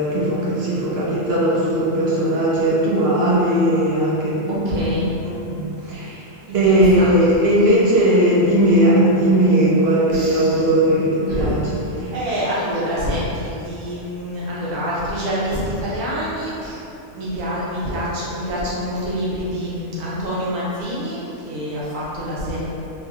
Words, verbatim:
Ti sì, focalizzata su personaggi attuali anche. Okay. Mh. E Interessante. e invece dimmi a dimmi qualche autore che ti piace. Eh, allora, senti, di, mh, allora, autrici artisti italiani, mi, pia- mi piac- mi piacciono molto i libri di Antonio Manzini, che ha fatto la serie